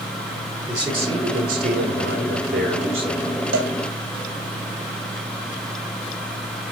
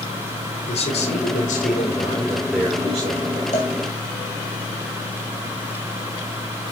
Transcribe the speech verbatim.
They say you can't stand up there or something.